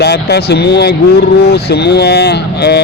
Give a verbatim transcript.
Tata, semua guru, semua uh,